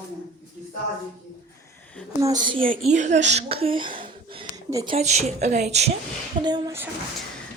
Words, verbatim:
У нас є іграшки, дитячі речі. Подивимося.